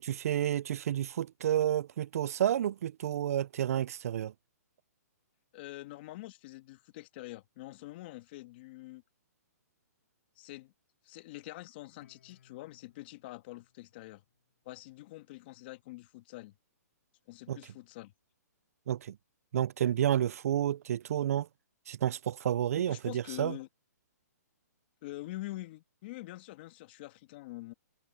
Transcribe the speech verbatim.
Tu fais tu fais du foot, heu, plutôt salle ou plutôt, heu, terrain extérieur? Heu, normalement, je faisais du foot extérieur, mais en ce moment, on fait du c'est c'est les terrains, ils sont synthétiques, tu vois? Mais c'est petit par rapport au foot extérieur. Ouais, c'est du coup, on peut les considérer comme du futsal. Parce qu'on c'est plus OK, futsal. OK. Donc tu aimes bien le foot et tout, non? C'est ton sport favori, on Je peut pense dire ça? que, heu, oui, oui, oui, oui. Oui, oui, bien sûr, bien sûr, je suis africain,